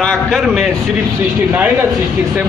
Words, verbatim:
आखिर में सिर्फ सिक्सटी नाइन और सिक्सटी सेवन